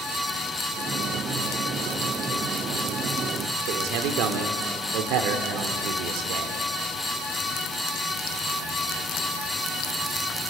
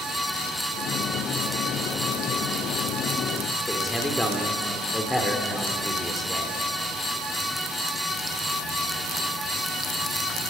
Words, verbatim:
It was heavy going, though better than on the previous day.